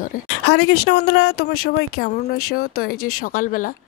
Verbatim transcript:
হরে কৃষ্ণ বন্ধুরা, তোমরা সবাই কেমন আছো? তো এই যে সকালবেলা